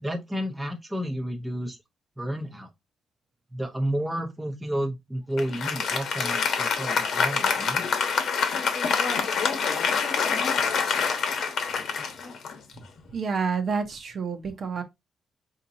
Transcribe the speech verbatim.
That can actually reduce burnout. The a more fulfilled employee often performs better. Yeah, that's true because